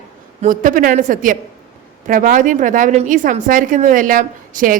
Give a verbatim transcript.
മുത്തപ്പനാണ് സത്യം. പ്രഭാവതിയും പ്രതാപനും ഈ സംസാരിക്കുന്നതെല്ലാം ശേഖരൻ